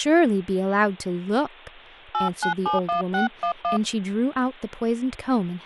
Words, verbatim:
surely be allowed to look," answered the old woman, and she drew out the poisoned comb and